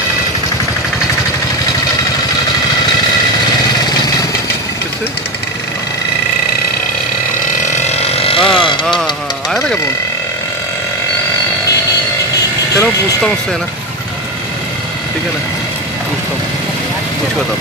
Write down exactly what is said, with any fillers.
किससे? हाँ हाँ हाँ आया था क्या फोन? चलो पूछता हूँ उससे है ना, ठीक है ना, पूछता हूँ, कुछ बता।